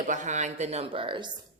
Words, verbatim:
behind the numbers.